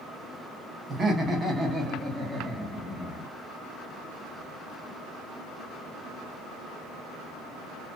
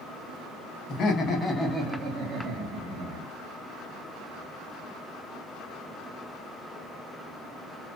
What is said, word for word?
(no speech)